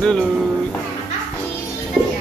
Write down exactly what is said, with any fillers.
dulu.